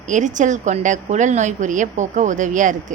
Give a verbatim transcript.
எரிச்சல் கொண்ட குடல் நோய்க்குரிய போக்க உதவியாக இருக்குது.